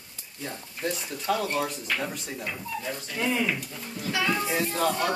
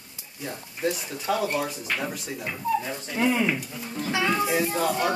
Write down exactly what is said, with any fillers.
Yeah, this the title of ours is Never Say Never. Never Say Never. Mm. And uh, our